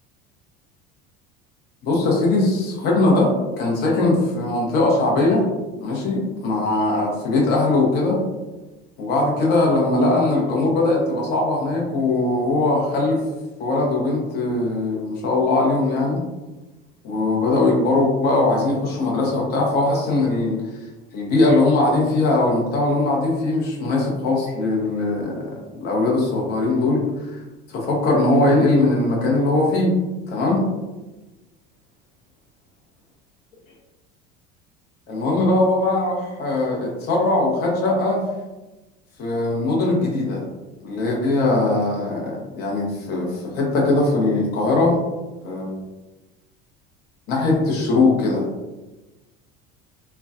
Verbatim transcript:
بص يا سيدي، صاحبنا ده كان ساكن في منطقة شعبية، ماشي، مع في بيت أهله وكده. وبعد كده لما لقى إن الأمور بدأت تبقى صعبة هناك، وهو خلف ولد وبنت ما شاء الله عليهم يعني، وبدأوا يكبروا بقى وعايزين يخشوا مدرسة وبتاع، فهو حس إن ال- البيئة اللي هم قاعدين فيها أو المجتمع اللي هم قاعدين فيه مش مناسب خالص لل- للأولاد الصغيرين دول. ففكر إن هو ينقل من المكان اللي هو فيه. تمام. المهم بقى هو بقى راح آه، اتسرع وخد شقة في المدن الجديدة، اللي هي آه، يعني في في حتة كده في القاهرة، آه، ناحية الشروق كده.